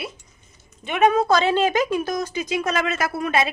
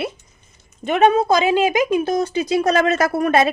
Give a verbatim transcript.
जोड़ा मु करेनी एबे किंतु स्टिचिंग कला बेले ताकू मु डायरेक्ट